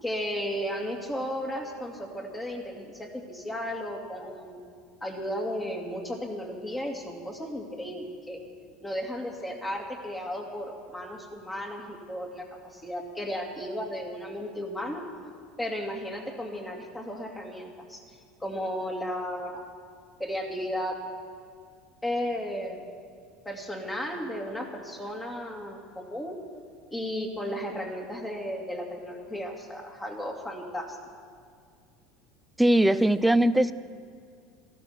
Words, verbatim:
que han hecho obras con soporte de inteligencia artificial o con ayuda de mucha tecnología y son cosas increíbles que no dejan de ser arte creado por manos humanas y por la capacidad creativa de una mente humana, pero imagínate combinar estas dos herramientas, como la creatividad eh, personal de una persona común y con las herramientas de, de la tecnología, o sea, es algo fantástico. Sí, definitivamente es